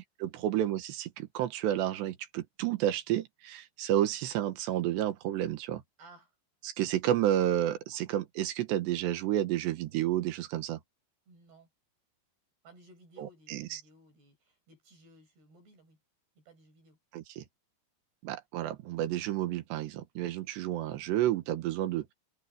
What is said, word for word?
Le problème aussi, c'est que quand tu as l'argent et que tu peux tout acheter, ça aussi, ça en ça en devient un problème, tu vois? Ah, Parce que c'est comme, heu, c'est comme est-ce que tu as déjà joué à des jeux vidéo, des choses comme ça? non. Enfin, des jeux Bon vidéo, des jeux et c vidéo, des des petits jeux jeux mobiles, oui, mais pas des jeux vidéo. OK. Bah, voilà, bon, bah, des jeux mobiles, par exemple. Imagine, tu joues à un jeu où tu as besoin de